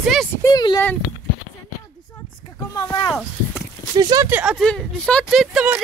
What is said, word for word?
ses himlen. Sen hade du sa att du ska komma med oss. Du sa att du, du, du, sa att du inte var